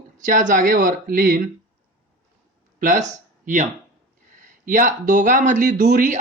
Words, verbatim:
च्या जागेवर लिहीन प्लस यम. या दोघांमधली दुरी